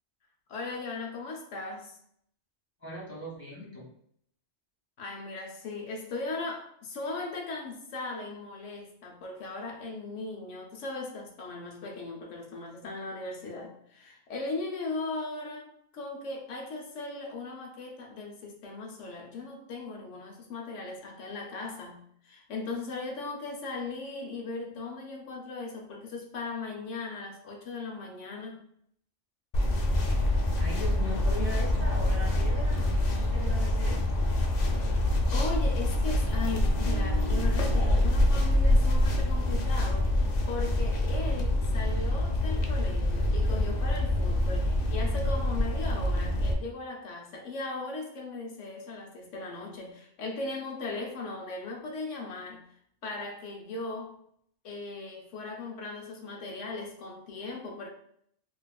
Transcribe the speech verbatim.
Hola, Joana, ¿cómo estás? Hola, ¿todo bien? ¿Y tú? Ay, mira, sí, estoy ahora sumamente cansada y molesta porque ahora el niño, tú sabes, Gastón, el más pequeño, porque los demás están en la universidad. El niño llegó ahora con que hay que hacerle una maqueta del sistema solar. Yo no tengo ninguno de esos materiales acá en la casa. Entonces ahora yo tengo que salir y ver dónde yo encuentro eso, porque eso es para mañana a las ocho de la mañana. Ay, Dios mío, pero ya a esta hora, a las diez de la noche, ¿cómo que le va a decir eso? Oye, es que, es- ay, mira, la verdad que es una familia sumamente complicado porque él salió del colegio y cogió para el fútbol y hace como media hora que él llegó a la casa y ahora es que él me dice eso a las diez de la noche. Él tenía un teléfono donde él me podía llamar para que yo eh, fuera comprando esos materiales con tiempo.